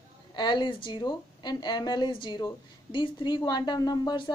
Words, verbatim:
L is zero and M L is zero. These three quantum numbers are